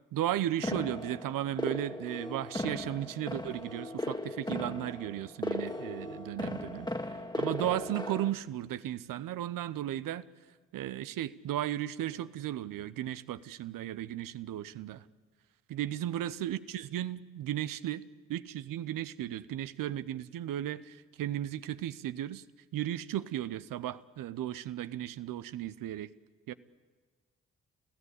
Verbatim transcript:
doğa yürüyüşü oluyor bize. Tamamen böyle e, vahşi yaşamın içine doğru giriyoruz. Ufak tefek yılanlar görüyorsun yine e, dönem dönem. Ama doğasını korumuş buradaki insanlar. Ondan dolayı da e, şey doğa yürüyüşleri çok güzel oluyor. Güneş batışında ya da güneşin doğuşunda. Bir de bizim burası üç yüz gün güneşli. üç yüz gün güneş görüyoruz. Güneş görmediğimiz gün böyle kendimizi kötü hissediyoruz. Yürüyüş çok iyi oluyor sabah e, doğuşunda, güneşin doğuşunu izleyerek.